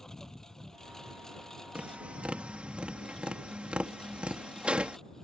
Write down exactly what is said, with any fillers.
(no speech)